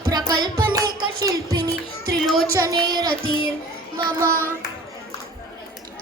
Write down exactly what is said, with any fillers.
प्रकल्पनेक शिल्पिनी त्रिलोचने रतिर्मम।